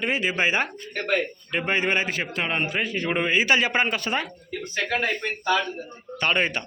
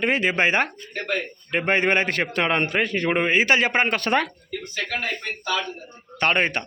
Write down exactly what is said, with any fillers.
డెబ్బై ఐదా డెబ్బై డెబ్బై ఐదు వేలు అయితే చెప్తున్నాడు అని ఫ్రెండ్స్. ఇప్పుడు ఈతలు చెప్పడానికి వస్తుందా? సెకండ్ అయిపోయింది, థర్డ్ థర్డ్ ఈత